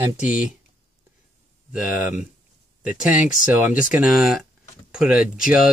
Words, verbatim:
empty the, um, the tank, so I'm just gonna put a jug